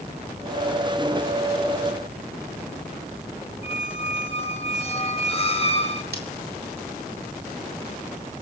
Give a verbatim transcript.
(no speech)